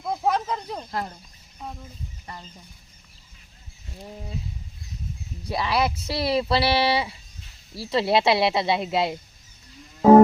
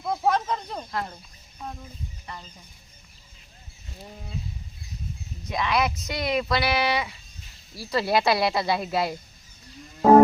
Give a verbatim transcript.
કો ફોન કરજો. હારું હારું સારું છે. જાય છે પણ ઈ તો લેતા લેતા જાય ગાય.